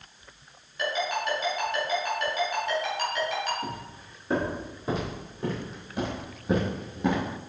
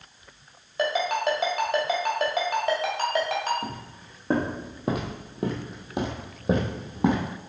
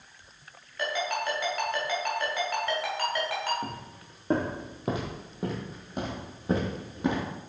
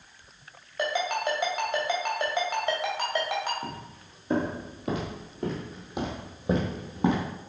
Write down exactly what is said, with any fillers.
(no speech)